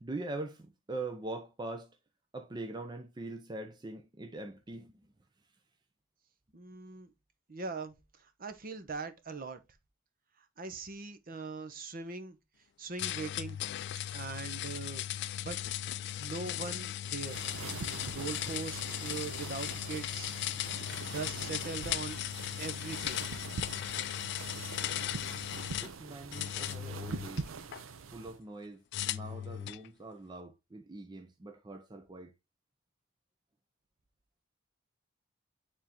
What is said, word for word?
Do you ever uh, walk past a playground and feel sad seeing it empty? Mm, yeah, I feel that a lot. I see uh, swimming, swing waiting, and uh, but no one there. Goalposts uh, without kids, dust settled on everything. It reminds me of our old days, full of noise. Now the rooms are loud with e-games, but hearts are quiet.